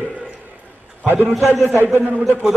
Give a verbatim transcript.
పది నిమిషాలు చేసి అయిపోయింది అనుకుంటే